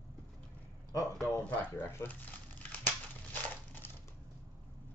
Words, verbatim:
Oh, I've got one pack here, actually.